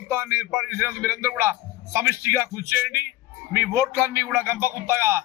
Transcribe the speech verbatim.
ప్రభుత్వాన్ని ఏర్పాటు చేసినందుకు మీరందరూ కూడా సమిష్టిగా కృషి చేయండి. మీ ఓట్లన్నీ కూడా గంపగుత్తగా